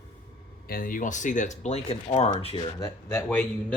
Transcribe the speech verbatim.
and you're going to see that it's blinking orange here. That, that way you